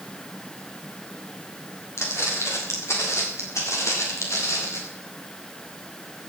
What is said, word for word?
(no speech)